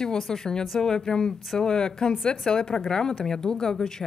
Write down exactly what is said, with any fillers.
Слушай, у меня целая прям целая концепция, целая программа, там я долго обучаюсь.